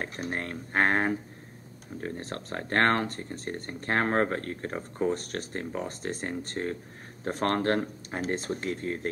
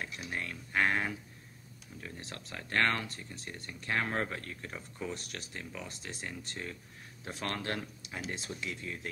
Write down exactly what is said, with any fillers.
character name Anne. I'm doing this upside down so you can see this in camera, but you could of course just emboss this into the fondant, and this would give you the